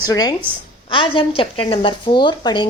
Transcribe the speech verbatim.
Students, आज हम chapter number four पढ़ेंगे।